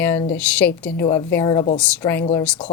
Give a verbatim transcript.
and shaped into a veritable strangler's claw.